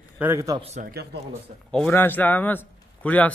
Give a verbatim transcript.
Baraka topsin aka, xudo xolasa. Obunachilarimiz ko'ryapsiz